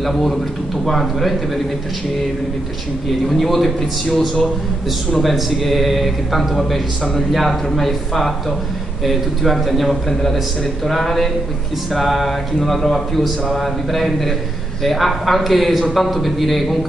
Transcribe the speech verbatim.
lavoro per tutto quanto, veramente per rimetterci, per rimetterci in piedi. Ogni voto è prezioso, nessuno pensi che, che tanto vabbè ci stanno gli altri, ormai è fatto, eh, tutti quanti andiamo a prendere la testa elettorale, chi, sarà, chi non la trova più se la va a riprendere, eh, anche soltanto per dire comunque